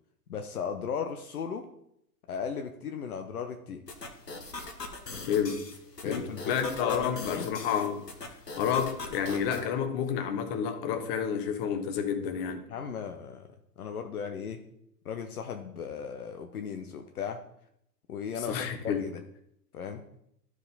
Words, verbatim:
بس اضرار السولو اقل بكتير من اضرار التيم. فهمت؟ لا انت ارائك بصراحه اراء يعني، لا كلامك مقنع عامه، لا اراء فعلا انا شايفها ممتازه جدا يعني. يا عم انا برضو يعني ايه راجل صاحب اوبينيونز وبتاع، وايه انا بحب صح. الراي ده، فاهم؟